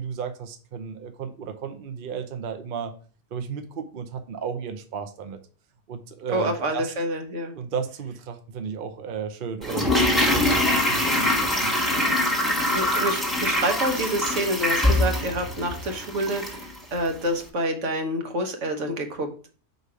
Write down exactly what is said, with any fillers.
Wie du gesagt hast, können, äh, konnten oder konnten die Eltern da immer, glaube ich, mitgucken und hatten auch ihren Spaß damit. Und, Oh, äh, auf alle das, Fälle, ja. und das zu betrachten, finde ich auch äh, schön. Beschreib mal diese Szene. Du hast gesagt, ihr habt nach der Schule äh, das bei deinen Großeltern geguckt.